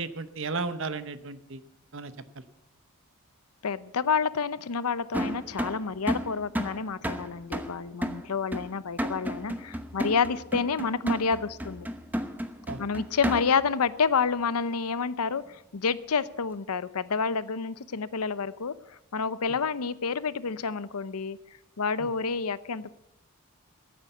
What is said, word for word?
అనేటువంటిది ఎలా ఉండాలనేటువంటిది ఏమైనా చెప్పగలరా? పెద్దవాళ్ళతో అయినా, చిన్నవాళ్ళతో అయినా చాలా మర్యాదపూర్వకంగానే మాట్లాడాలండి. వాళ్ళు మన ఇంట్లో వాళ్ళైనా, బయట వాళ్ళైనా మర్యాదిస్తేనే మనకు మర్యాదొస్తుంది. అవును. మనం ఇచ్చే మర్యాదను బట్టే వాళ్ళు మనల్ని ఏమంటారు, జడ్జ్ చేస్తూ ఉంటారు. పెద్దవాళ్ళ దగ్గర నుంచి చిన్న పిల్లల వరకు. మనం ఒక హ్మ్. పిల్లవాడిని పేరు పెట్టి పిలిచామనుకోండి, వాడు హ్మ్. "ఒరేయ్! ఈ అక్క ఎంత